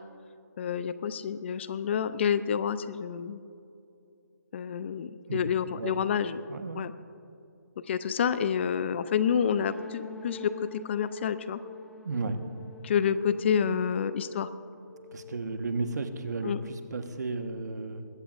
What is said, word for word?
Heu, il y a quoi aussi? Il y a les chandeleurs, galette des rois, c'est le hem, les les rois les rois mages, Ouais, ouais. ouais. Donc il y a tout ça et heu, en fait, nous, on a tu plus le côté commercial, tu vois? Mouais. Que le côté, heu, histoire. Parce que le message qui va le Mmh. plus passer, heu